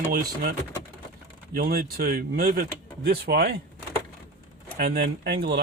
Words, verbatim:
loosen it, you'll need to move it this way and then angle it